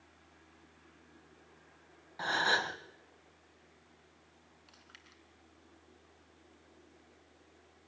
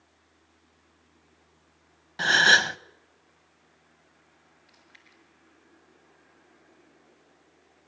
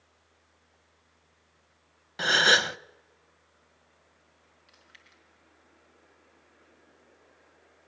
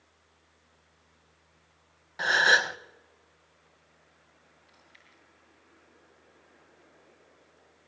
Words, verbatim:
(no speech)